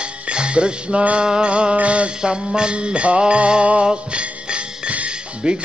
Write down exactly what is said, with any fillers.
Krishna संबंधा